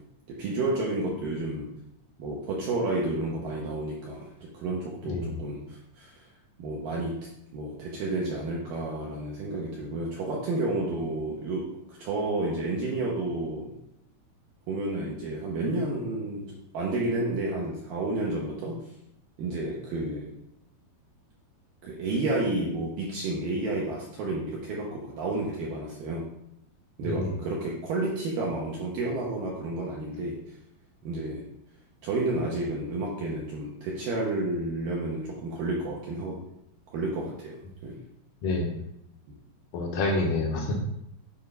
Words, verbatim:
비주얼적인 것도 요즘 뭐 버추얼 아이돌 이런 거 많이 나오니까 이제 그런 쪽도 음. 조금 뭐 많이 뭐 대체되지 않을까라는 생각이 들고요. 저 같은 경우도 요 저 이제 엔지니어도 보면은 이제 한 몇 년 안 되긴 했는데 한 사, 오 년 전부터 이제 그, 그 에이아이 뭐 믹싱, 에이아이 마스터링 이렇게 해갖고 나오는 게 되게 많았어요. 근데 막 음. 그렇게 퀄리티가 막 엄청 뛰어나거나 그런 건 아닌데 이제 저희는 아직은 음악계는 좀 대체하려면 조금 걸릴 것 같긴 하고 걸릴 것 같아요. 저희는. 네, 어, 다행이네요.